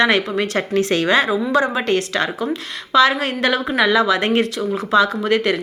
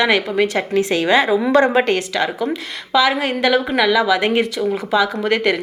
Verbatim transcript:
நான் எப்போவுமே சட்னி செய்வேன். ரொம்ப ரொம்ப டேஸ்ட்டாக இருக்கும். பாருங்கள், இந்த அளவுக்கு நல்லா வதங்கிருச்சு. உங்களுக்கு பார்க்கும்போதே தெரிஞ்சு